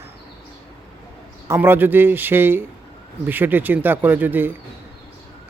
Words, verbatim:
আমরা যদি সেই বিষয়টি চিন্তা করে যদি